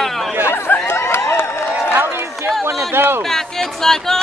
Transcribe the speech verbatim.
How do you get one of those? Back, it's like, oh.